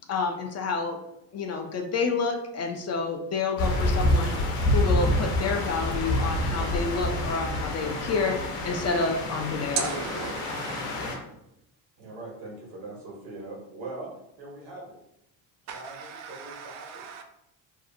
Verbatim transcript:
um, into how, you know, good they look, and so they'll go for someone who will put their value on how they look or on how they appear instead of on who they are. All right, thank you for that, Sophia. Well, here we have it. Travel,